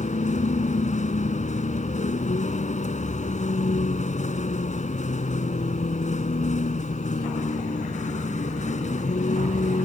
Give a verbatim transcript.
(no speech)